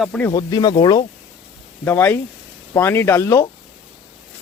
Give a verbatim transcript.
अपनी होदी में घोलो दवाई, पानी डाल लो